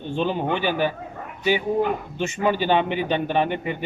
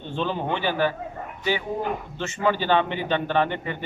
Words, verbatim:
ਜ਼ੁਲਮ ਹੋ ਜਾਂਦਾ ਤੇ ਉਹ ਦੁਸ਼ਮਣ ਜਨਾਬ ਮੇਰੀ ਦੰਦਰਾਂ ਦੇ ਫਿਰਦੇ